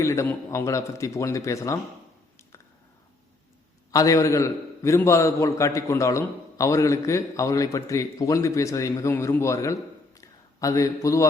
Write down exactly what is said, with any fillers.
இடம் அவங்கள பற்றி புகழ்ந்து பேசலாம். அதை அவர்கள் விரும்பாதது போல் காட்டிக்கொண்டாலும் அவர்களுக்கு அவர்களை பற்றி புகழ்ந்து பேசுவதை மிகவும் விரும்புவார்கள். அது பொதுவாக